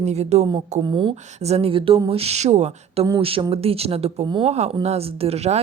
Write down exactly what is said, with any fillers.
невідомо кому, за невідомо що, тому що медична допомога у нас в державі